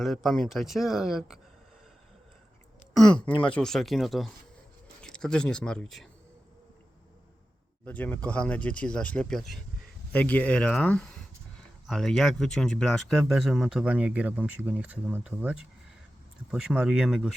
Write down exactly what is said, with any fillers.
Ale pamiętajcie, jak nie macie uszczelki, no to, to też nie smarujcie. Będziemy, kochane dzieci, zaślepiać E G R a. Ale jak wyciąć blaszkę bez wymontowania E G R a, bo mi się go nie chce wymontować, to posmarujemy go